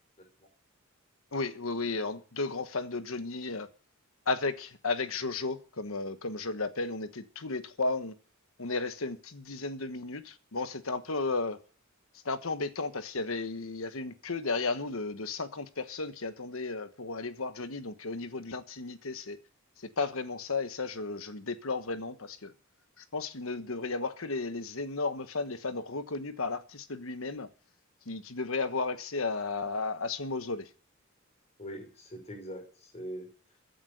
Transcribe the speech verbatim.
complètement. Oui, oui, oui, en- deux grands fans de Johnny, euh, avec, avec Jojo, comme, euh, comme je l'appelle. On était tous les trois, on, on est resté une petite dizaine de minutes. Bon, c'était un peu, euh, c'était un peu embêtant parce qu'il y avait, il y avait une queue derrière nous de, de cinquante personnes qui attendaient euh, pour aller voir Johnny. Donc, euh, au niveau de l'intimité, c'est, c'est pas vraiment ça. Et ça, je, je le déplore vraiment parce que je pense qu'il ne devrait y avoir que les, les énormes fans, les fans reconnus par l'artiste lui-même, qui, qui devraient avoir accès à, à son mausolée. Oui, c'est exact. C'est